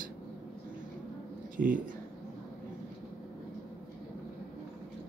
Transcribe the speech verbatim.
कि